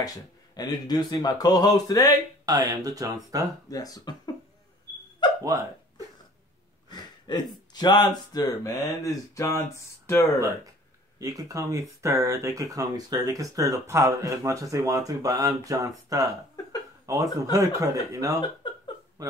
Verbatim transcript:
Action. And introducing my co-host today, I am the Johnster. Yes. What? It's Johnster, man. It's Johnster. Look, you could call me Stir. They could call me Stir. They could stir the pot as much as they want to, but I'm Johnster. I want some hood credit, you know?